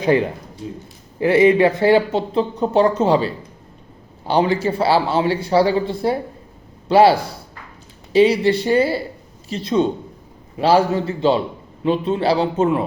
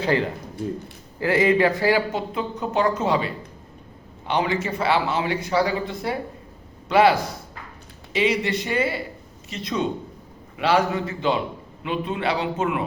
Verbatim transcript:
ব্যবসায়ীরা এরা এই ব্যবসায়ীরা প্রত্যক্ষ পরোক্ষভাবে আওয়ামী লীগকে আওয়ামী লীগকে সহায়তা করতেছে, প্লাস এই দেশে কিছু রাজনৈতিক দল নতুন এবং পুরনো